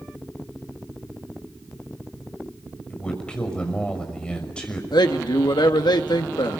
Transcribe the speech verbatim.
It would kill them all in the end, too. They can do whatever they think best.